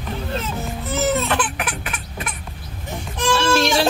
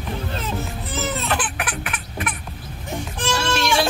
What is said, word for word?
Ang biro